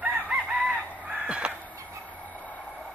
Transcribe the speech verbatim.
(no speech)